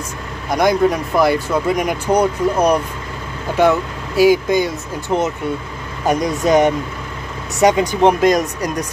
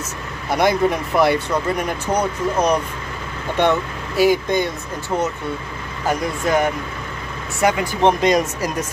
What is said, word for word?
and I'm bringing five, so I'm bringing a total of about eight bales in total, and there's um, seventy-one bales in this